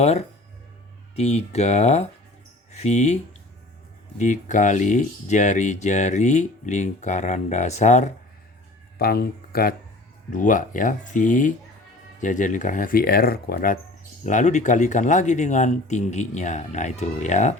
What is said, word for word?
tiga V dikali jari-jari lingkaran dasar pangkat dua ya, V jari-jari lingkarannya V R kuadrat, lalu dikalikan lagi dengan tingginya. Nah itu ya.